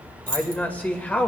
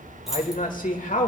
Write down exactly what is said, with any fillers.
I do not see how